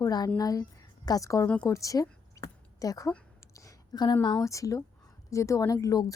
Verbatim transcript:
দেখো রান্নার কাজকর্ম করছে। দেখো এখানে মাও ছিল, যেহেতু অনেক লোক